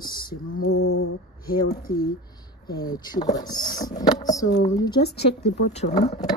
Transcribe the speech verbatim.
more healthy uh, tubers. So you just check the bottom